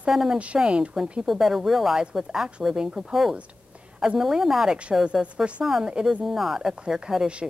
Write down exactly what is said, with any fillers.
sentiment change when people better realize what's actually being proposed? As Malia Maddox shows us, for some, it is not a clear-cut issue.